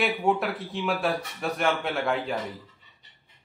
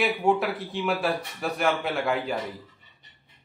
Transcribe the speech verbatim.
एक वोटर की कीमत दस दस हजार रुपये लगाई जा रही है।